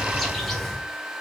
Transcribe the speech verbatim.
(no speech)